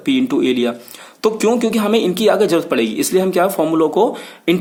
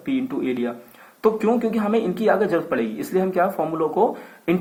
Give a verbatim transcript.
P into ए लिया। तो क्यों? क्योंकि हमें इनकी आगे जरूरत पड़ेगी, इसलिए हम क्या है फॉर्मूलों को